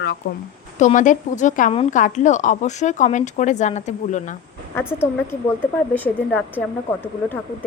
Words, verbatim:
রকম। তোমাদের পুজো কেমন কাটলো অবশ্যই কমেন্ট করে জানাতে ভুলো না। আচ্ছা তোমরা কি বলতে পারবে সেদিন রাত্রে আমরা কতগুলো ঠাকুর